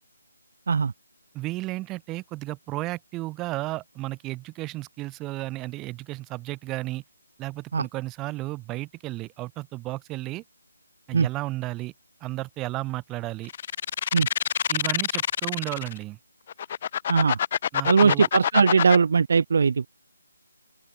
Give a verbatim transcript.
ఆహా! వీళ్ళేంటంటే కొద్దిగా ప్రొయాక్టివ్‌గా మనకి ఎడ్యుకేషన్ స్కిల్స్ గాని, అంటే ఎడ్యుకేషన్ సబ్జెక్ట్ గాని, లేకపోతే ఆ! కొన్ని కొన్ని సార్లు బయటికెళ్ళి ఔట్ ఆఫ్ ద బాక్స్ ఎళ్లి హ్మ్. ఎలా ఉండాలి? అందరితో ఎలా మాట్లాడాలి? హ్మ్. ఇవన్నీ చెప్తూ ఉండేవాళ్ళండి. ఆహా! నాకు ఆల్‌మోస్ట్ ఈ పర్సనాలిటీ డెవలప్‌మెంట్ టైప్‌లో ఇది.